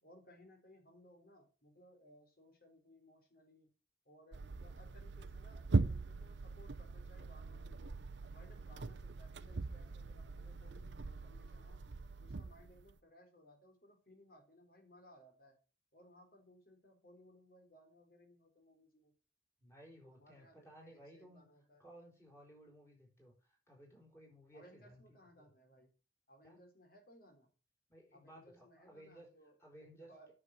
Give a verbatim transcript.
और कहीं ना कहीं हम लोग ना मतलब सोशली इमोशनली और अ, मतलब हर तरीके से ना अच्छे तरीके से सपोर्ट करते चाहिए गानों से। और भाई जब गाना सुनता है जैसे स्ट्रेस वगैरह मतलब कोई भी कंडीशन हो जिसमें माइंड एकदम फ्रेश हो जाता है, उसको जो फीलिंग आती है ना भाई मजा आ जाता है। और वहां पर दूसरी तरफ हॉलीवुड में भाई गाने वगैरह नहीं होते मूवीज में, भाई होते हैं, मजे आते पता हैं, नहीं एक भाई से एक तुम गाना होता है। कौन सी हॉलीवुड मूवी देखते हो? कभी तुम कोई मूवी ऐसे अवेंजर्स ढंग में की कहाँ देखो। गाना है भाई? क्या? अवेंजर्स में है कोई गाना? भाई एक बात अवेंजर्स बताओ, में है जो अवेंजर्स, नाचते हो? अवेंजर्स,